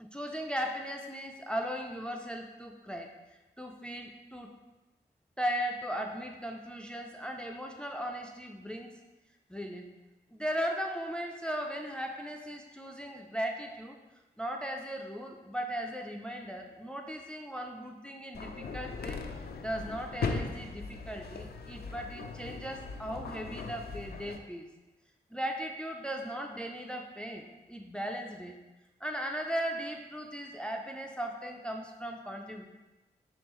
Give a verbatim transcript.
Choosing happiness means allowing yourself to cry, to feel, to tired, to admit confusions, and emotional honesty brings relief. There are the moments uh, when happiness is choosing gratitude not as a rule but as a reminder. Noticing one good thing in difficult way does not erase the difficulty, it but it changes how heavy the fe- day feels. Gratitude does not deny the pain, it balances it. And another deep truth is happiness often comes from contribution